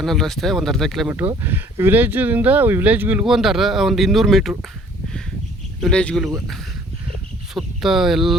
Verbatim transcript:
Channel ರಸ್ತೆ ಒಂದು ಅರ್ಧ ಕಿಲೋಮೀಟ್ರು. ವಿಲೇಜಿಂದ ವಿಲೇಜ್ಗಳಿಗೂ ಒಂದು ಅರ್ಧ ಒಂದು ಇನ್ನೂರು ಮೀಟ್ರು ವಿಲೇಜ್ಗಳಿಗೂ ಸುತ್ತ ಎಲ್ಲ